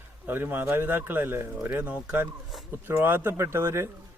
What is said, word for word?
അവർ മാതാപിതാക്കളല്ലേ, അവരെ നോക്കാൻ ഉത്തരവാദിത്തപ്പെട്ടവർ